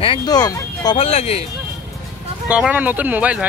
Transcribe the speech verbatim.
একদম কভার লাগে, কভার আমার নতুন মোবাইল ভাই।